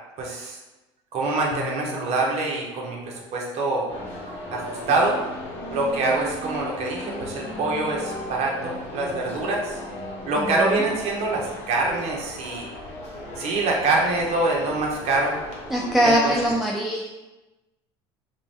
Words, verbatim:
pues, cómo mantenerme saludable y con mi presupuesto ajustado, lo que hago es como lo que dije, pues el pollo es barato, las verduras, lo caro vienen siendo las carnes y sí, la carne es lo, es lo más caro. La carne, los Entonces, mariscos.